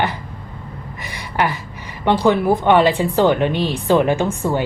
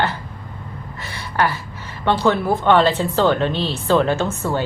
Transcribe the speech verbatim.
อ่ะอ่ะบางคน move on อะไรฉันโสดแล้วนี่โสดแล้วต้องสวย